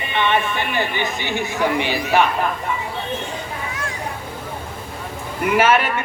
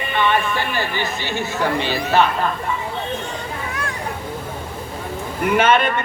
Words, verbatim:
आसन ऋषि समेता नारद